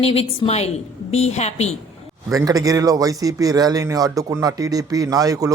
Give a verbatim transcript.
with smile. Be happy. వెంకటగిరిలో YCP ర్యాలీని అడ్డుకున్న టీడీపీ నాయకులు